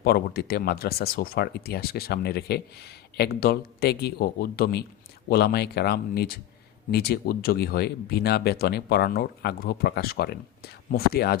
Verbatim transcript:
পরবর্তীতে মাদ্রাসা সোফার ইতিহাসকে সামনে রেখে একদল ত্যাগী ও উদ্যমী ওলামায়ে কেরাম নিজ নিজে উদ্যোগী হয়ে বিনা বেতনে পড়ানোর আগ্রহ প্রকাশ করেন। মুফতি আজম